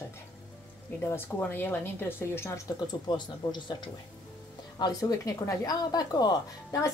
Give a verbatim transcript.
I da vas kuvana jela ne interesuje, još naročito kad su posna, Bože sačuvaj. Ali se uvijek neko nađe, a bako, danas